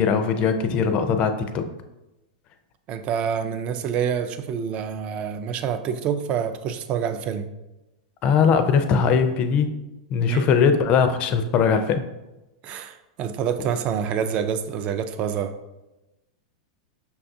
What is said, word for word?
كتير او فيديوهات كتير لقطات على التيك توك. انت من الناس اللي هي تشوف المشهد على التيك توك فتخش تتفرج على الفيلم؟ اه لا، بنفتح اي ام بي دي نشوف مم. الريت بعدها نخش نتفرج على الفيلم. اتفرجت مثلا على حاجات زي جاست زي جاد فازر؟